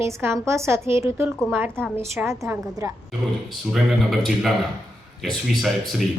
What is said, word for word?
કામ્પસ સાથે ઋતુલ કુમાર ધામેચા ધ્રાંગધ્રા. સુરેન્દ્રનગર જિલ્લાના એસવી સાહેબ શ્રી